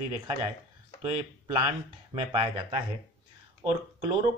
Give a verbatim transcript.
देखा जाए तो ये प्लांट में पाया जाता है। और क्लोरो